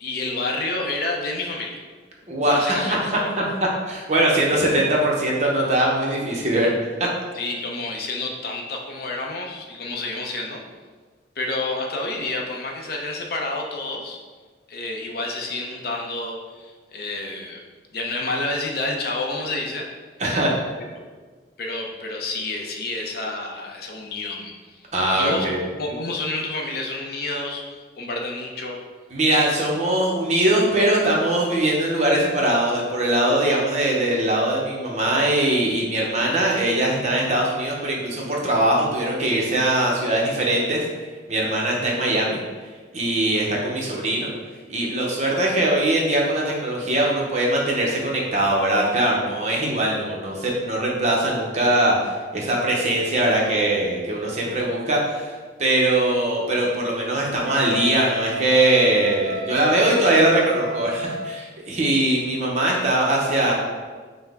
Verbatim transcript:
Y el barrio era de mi familia. Guau. Bueno, siendo setenta por ciento no estaba muy difícil, ¿verdad? Sí, como diciendo tantos como éramos y como seguimos siendo. Pero hasta hoy día, por más que se hayan separado todos, eh, igual se siguen juntando. Eh, ya no es más la vecindad del Chavo, como se dice, pero, pero sigue, sigue esa, esa unión. Ah, ok. ¿Cómo, cómo son en tu familia? ¿Son unidos? ¿Comparten mucho? Mira, somos unidos, pero estamos viviendo en lugares separados. Por el lado, digamos, de, del lado de mi mamá y, y mi hermana, ellas están en Estados Unidos, pero incluso por trabajo tuvieron que irse a ciudades diferentes. Mi hermana está en Miami y está con mi sobrino. Y lo suerte es que hoy en día con la tecnología uno puede mantenerse conectado, ¿verdad? Claro, no es igual, no, no, se, no reemplaza nunca esa presencia, ¿verdad? Que, que uno siempre busca, pero, pero por lo menos estamos al día, no es que yo la veo y todavía la reconozco, ¿verdad? Y mi mamá está hacia